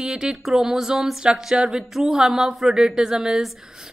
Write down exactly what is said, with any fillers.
chromosome structure with true hermaphroditism is